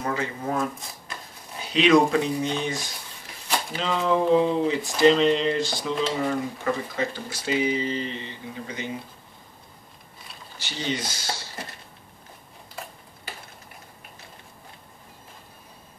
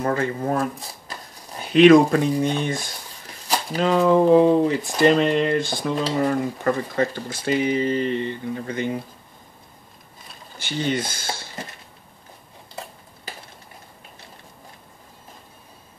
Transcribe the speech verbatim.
What do you want? I hate opening these. No, it's damaged. It's no longer in perfect collectible state and everything. Jeez.